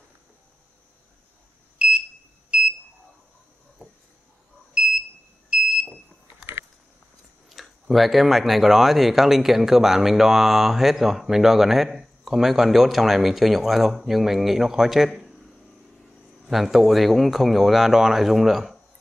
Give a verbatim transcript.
Về cái mạch này của nó thì các linh kiện cơ bản mình đo hết rồi, mình đo gần hết. Có mấy con diode trong này mình chưa nhổ ra thôi, nhưng mình nghĩ nó khó chết. Đàn tụ thì cũng không nhổ ra, đo lại dung lượng.